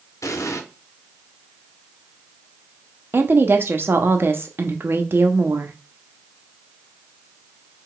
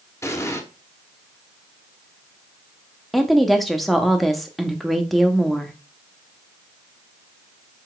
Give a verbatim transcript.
Anthony Dexter saw all this and a great deal more.